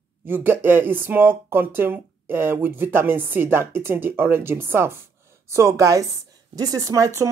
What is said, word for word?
you get uh, it's more content uh, with vitamin C than eating the orange himself. So guys, this is my tomorrow.